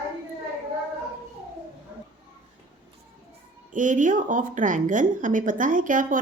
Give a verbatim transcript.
area of triangle हमें पता है क्या